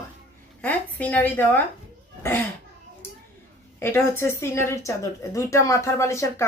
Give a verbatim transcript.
হ্যাঁ সিনারি দেওয়া। এটা হচ্ছে সিনারির চাদর, দুইটা মাথার বালিশের